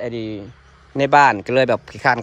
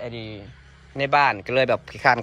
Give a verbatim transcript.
ไอ้ดีในบ้านก็เลยแบบขี้คร้าน